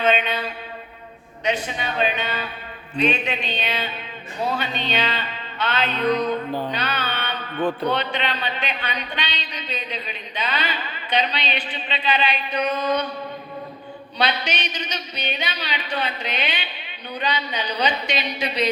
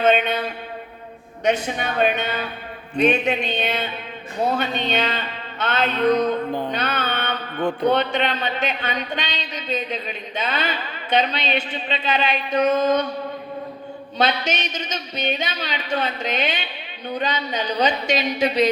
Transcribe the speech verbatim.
ವರ್ಣ ದರ್ಶನ ವರ್ಣ ವೇದನೀಯ ಮೋಹನೀಯ ಆಯು ನಾಮ್ ಗೋತ್ರ ಮತ್ತೆ ಅಂತರಾಯದ ಭೇದಗಳಿಂದ ಕರ್ಮ ಎಷ್ಟು ಪ್ರಕಾರ ಆಯ್ತು? ಮತ್ತೆ ಇದ್ರದ್ದು ಭೇದ ಮಾಡ್ತು ಅಂದ್ರೆ ನೂರ ನಲವತ್ತೆಂಟು ಭೇದ